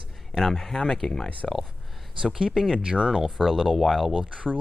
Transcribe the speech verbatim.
and I'm hammocking myself. So keeping a journal for a little while will truly